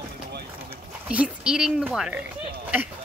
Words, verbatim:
He's eating the water.